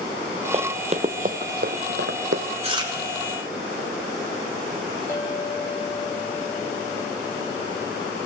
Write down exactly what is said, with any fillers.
(no speech)